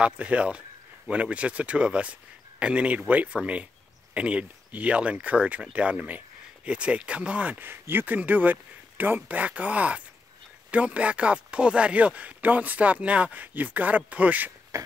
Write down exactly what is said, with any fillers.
up the hill when it was just the two of us, and then he'd wait for me and he'd yell encouragement down to me. He'd say, come on, you can do it. Don't back off. Don't back off. Pull that hill. Don't stop now. You've got to push